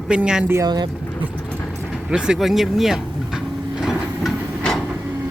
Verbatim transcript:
เป็นงานเดียวครับรู้สึกว่าเงียบๆ